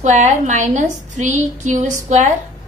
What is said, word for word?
square minus three Q square